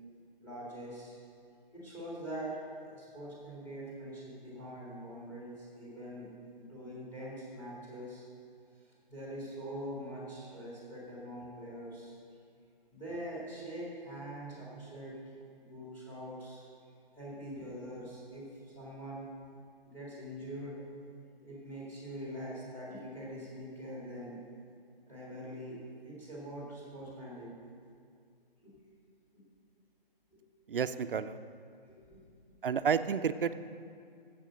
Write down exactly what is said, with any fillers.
lodges. It shows that sports can create friendship behind boundaries, even during tense matches. There is so much respect among players. They shake hands, appreciate good shots, help each others. If someone gets injured, it makes you realize that cricket is weaker than rivalry. It's about sportsmanship. Yes, Mikhail. And I think cricket